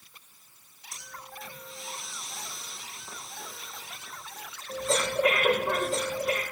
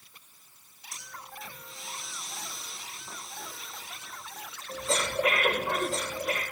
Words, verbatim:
(no speech)